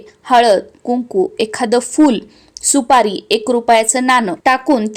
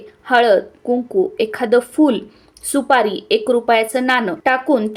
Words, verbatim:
हळद, कुंकू, एखादं फूल, सुपारी, एक रुपयाचं नाणं टाकून